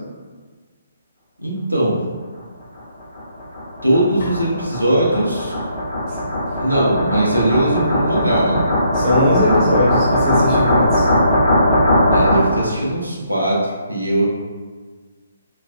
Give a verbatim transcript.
Então, todos os episódios. Não, mas ali eu uso um mangá, né? São onze episódios, você assistiu quantos? Eu devo ter assistido uns quatro e eu